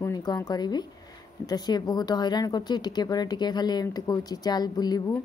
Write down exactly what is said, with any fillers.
पुणी कौन करी तो सी बहुत हैरान कर टिके पर टिके खाली एमती कौच चल बुलबू